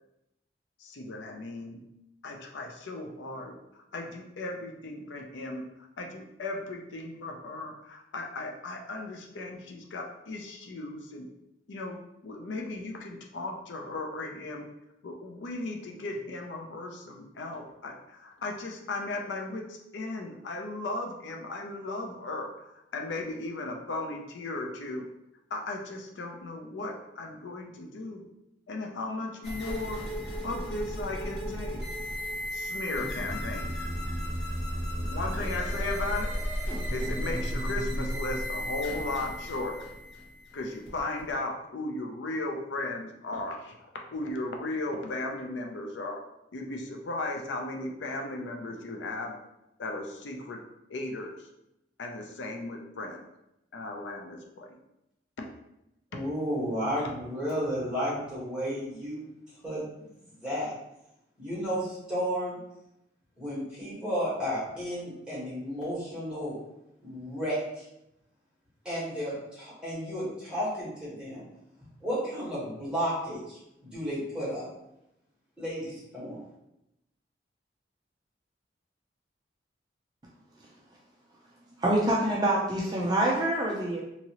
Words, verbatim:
See what I mean? I try so hard. I do everything for him. I do everything for her. I, I, I understand she's got issues and, you know, w- maybe you can talk to her or him, but we need to get him or her some help. I, I just, I'm at my wit's end. I love him. I love her. And maybe even a phony tear or two. I, I just don't know what I'm going to do and how much more of this I can take. Smear campaign. One thing I say about it is it makes your Christmas list a whole lot shorter because you find out who your real friends are, who your real family members are. You'd be surprised how many family members you have that are secret haters, and the same with friends. And I land this plane. Ooh, I really like the way you put that. You know, Storm, when people are in an emotional wreck and they're t- and you're talking to them, what kind of blockage do they put up, Lady Storm? Are we talking about the survivor or the